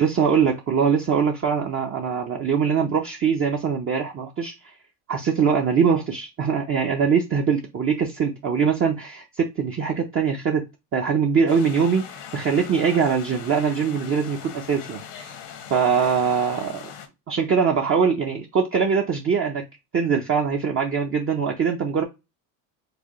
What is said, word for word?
لسه هقول لك والله، لسه هقول لك فعلا. انا انا أنا اليوم اللي انا ما بروحش فيه زي مثلا امبارح ما رحتش، حسيت اللي هو انا ليه ما رحتش انا يعني انا ليه استهبلت او ليه كسلت او ليه مثلا سبت ان في حاجات تانية خدت حجم كبير قوي من يومي فخلتني اجي على الجيم. لا، انا الجيم بالنسبه لي لازم يكون اساسي يعني. ف عشان كده انا بحاول يعني، خد كلامي ده تشجيع انك تنزل، فعلا هيفرق معاك جامد جدا، واكيد انت مجرد